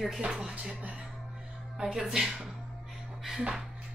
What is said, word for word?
Your kids watch it, but my kids do.